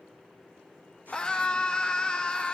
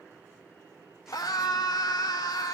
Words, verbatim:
(no speech)